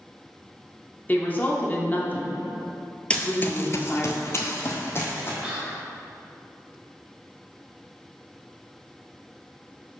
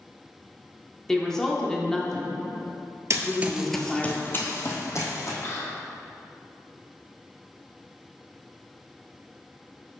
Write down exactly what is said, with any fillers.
It resulted in nothing. Ruby was silent.